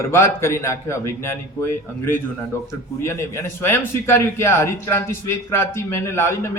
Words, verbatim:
બરબાદ કરી નાખ્યો આ વૈજ્ઞાનિકોએ, અંગ્રેજોના. ડોક્ટર કુરિયને અને સ્વયં સ્વીકાર્યું કે આ હરિત ક્રાંતિ, શ્વેત ક્રાંતિ મેં લાવીને